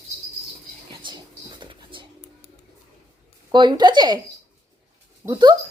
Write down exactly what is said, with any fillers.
কই উঠেছে ভূতু?